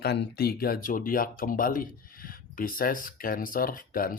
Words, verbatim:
akan tiga zodiak kembali, Pisces, Cancer, dan